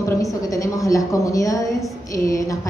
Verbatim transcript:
compromiso que tenemos en las comunidades, eh, nos parece